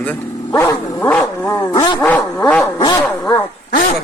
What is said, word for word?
Ne?